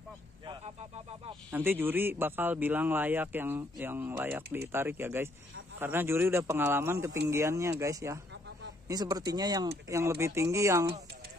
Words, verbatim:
Nanti juri bakal bilang layak yang yang layak ditarik ya guys. Karena juri udah pengalaman ketinggiannya guys ya. Ini sepertinya yang yang lebih tinggi yang